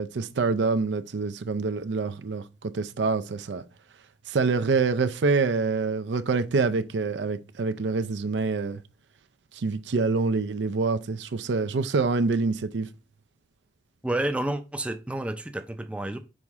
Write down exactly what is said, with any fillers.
Stardom, là, c'est comme de, de leur, leur côté star, ça, ça, ça leur re- refait euh, reconnecter avec, euh, avec, avec le reste des humains euh, qui, qui allons les, les voir. Tu sais. Je trouve ça, je trouve ça vraiment une belle initiative. Ouais, non, non, c'est, non, là-dessus, t'as complètement raison.